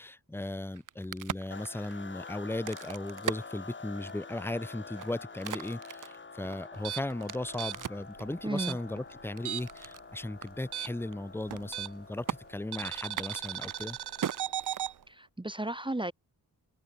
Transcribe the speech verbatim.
آآ ال مثلًا أولادِك أو جوزِك في البيت مش بيبقى عارف أنتِ دلوقتي بتعملي إيه، فهو فعلًا الموضوع صعب. طَب أنتِ إمم. مثلًا جرّبتِ تعملي إيه عشان تبدئي تحلّي الموضوع ده مثلًا، جرّبتِ تتكلّمي مع حد مثلًا أو كده؟ بصراحة لأ.